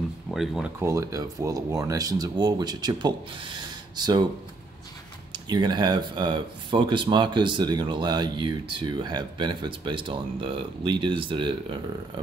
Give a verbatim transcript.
whatever you want to call it, of World at War, Nations at War, which are chip pull. So you're going to have uh, focus markers that are going to allow you to have benefits based on the leaders that are, are